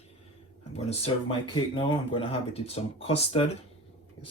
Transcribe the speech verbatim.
I'm going to serve my cake now. I'm going to have it with some custard.